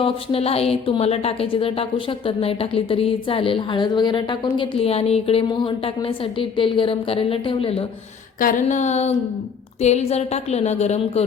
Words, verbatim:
Optional आहे, तुम्हाला टाकायची तर टाकू शकतात, नाही टाकली तरी चालेल. हळद वगैरे टाकून घेतली आणि इकडे मोहन टाकण्यासाठी तेल गरम करायला ठेवलेलं. कारण तेल जर टाकलं ना गरम करून